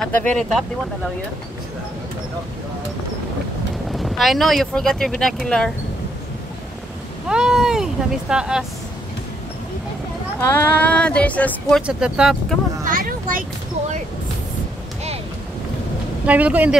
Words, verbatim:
At the very top, they won't allow you. I know, you forgot your binocular. Ay, namiss taas. Ah, there's a sports at the top. Come on. I don't like sports. Hey. I will go in there.